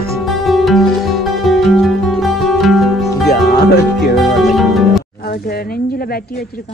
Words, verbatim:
அவருக்கு நெஞ்சில பேட்டரி வச்சிருக்கான்.